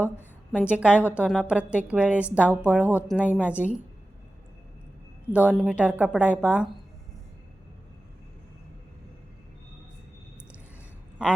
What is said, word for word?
म्हणजे काय होतं ना, प्रत्येक वेळेस धावपळ होत नाही माझी. दोन मीटर कपडा आहे पहा.